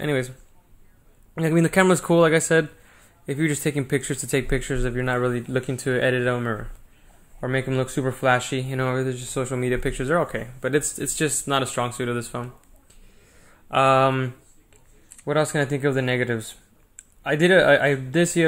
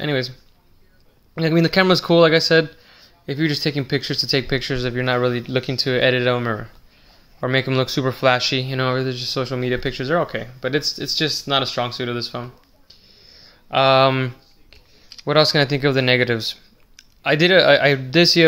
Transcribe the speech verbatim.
anyways, I mean, the camera's cool, like I said. If you're just taking pictures to take pictures, if you're not really looking to edit them or or make them look super flashy, you know, or they're just social media pictures, they're okay. But it's it's just not a strong suit of this phone. Um, what else can I think of the negatives? I did a I, I did see a